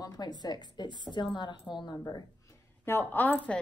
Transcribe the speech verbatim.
one point six, it's still not a whole number. Now, often